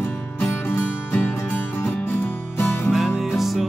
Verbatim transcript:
Many a soul